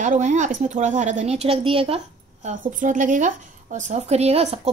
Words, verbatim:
तैयार हो गए हैं। आप इसमें थोड़ा सा हरा धनिया छिड़क दिएगा, खूबसूरत लगेगा और सर्व करिएगा सबको।